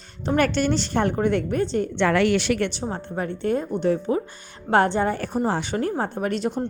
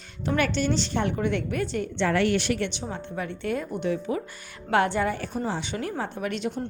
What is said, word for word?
তোমরা একটা জিনিস খেয়াল করে দেখবে যে যারাই এসে গেছো মাতাবাড়িতে উদয়পুর বা যারা এখনও আসোনি, মাতাবাড়ি যখন